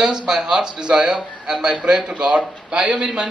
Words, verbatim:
by heart's desire and my prayer to God.